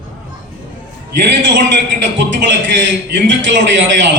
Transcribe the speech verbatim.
எரிந்து கொண்டிருக்கின்ற குத்துவிளக்கு இந்துக்களுடைய அடையாளம்.